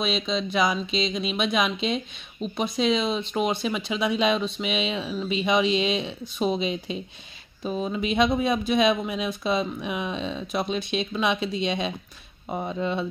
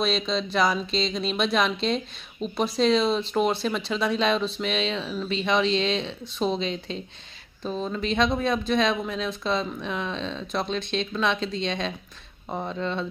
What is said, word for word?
एक जान के गनीमत जान के ऊपर से स्टोर से मच्छरदानी लाए और उसमें नबीहा और ये सो गए थे। तो नबीहा को भी अब जो है वो मैंने उसका चॉकलेट शेक बना के दिया है और